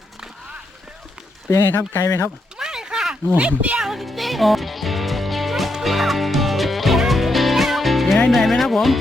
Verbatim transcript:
เป็นยังไงครับไกลไหมครับไม่ค่ะนิดเดียวจริงๆยังไงเหนื่อยไหมครับผม